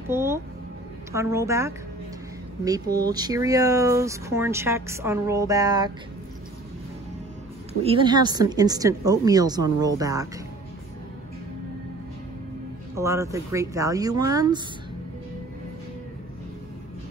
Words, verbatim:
Maple on rollback. Maple Cheerios, Corn Chex on rollback. We even have some instant oatmeals on rollback. A lot of the Great Value ones.